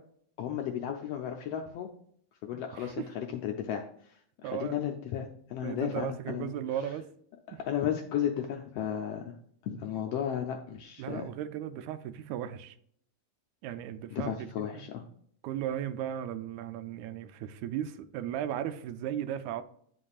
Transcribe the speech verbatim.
هم اللي بيلعبوا فيه ما بيعرفش يدافعوا، فبيقول لا خلاص انت خليك انت للدفاع، خليني اه، انا للدفاع، انا بقيت انت هدافع، ماسك انا الجزء اللي ورا بس. انا ماسك جزء الدفاع. ف... فالموضوع لا مش. لا لا، وغير كده الدفاع في فيفا وحش. يعني الدفاع دفاع في فيفا فيفا وحش اه. كله قايم بقى على ال... على ال... يعني في في بيس اللاعب عارف ازاي يدافع.